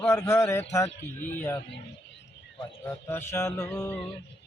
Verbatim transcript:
আমার ঘরে থাকি আমি পাই বাতাস আলো।